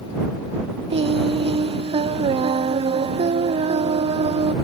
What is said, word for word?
Be